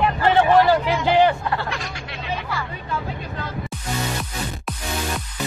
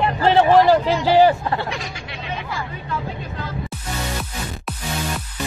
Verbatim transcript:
Ninukuha ng Team J S.